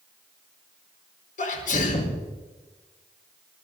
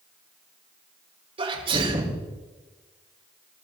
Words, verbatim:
(no speech)